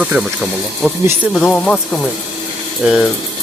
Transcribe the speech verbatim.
Отримочка мала. От між цими двома масками е,